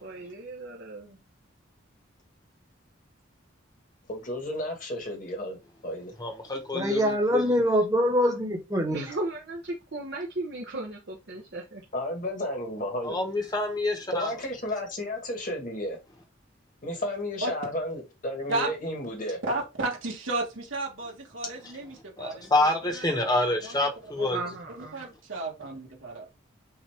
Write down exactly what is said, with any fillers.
خیلی داره. خب جزو نقششه دیگه. حالا فایده ها میخوای کلی مگه الان نگاهبار باز میکنی؟ خب منم چه کمکی میکنه خب بشه. آره بزنیم باحال. آقا میفهمی یه شهر کمکش وصیتشه دیگه. میفهمی یه شهروند داره میگه این بوده. وقتی شات میشه بازی خارج نمیشه. فرقش اینه. آره شب تو بازی میفهمی شهروند بوده طرف.